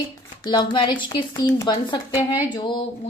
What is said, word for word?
love marriage के scene बन सकते हैं जो